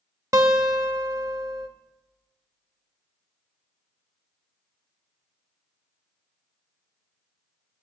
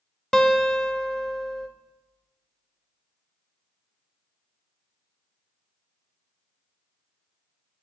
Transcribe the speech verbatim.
(no speech)